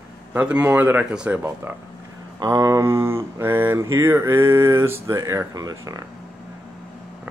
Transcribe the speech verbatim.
Nothing more that I can say about that. Um, and here is the air conditioner.